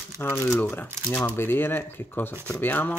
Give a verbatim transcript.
Allora, andiamo a vedere che cosa troviamo.